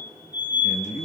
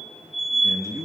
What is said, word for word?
And you